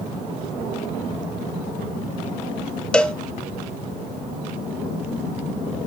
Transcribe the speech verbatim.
(no speech)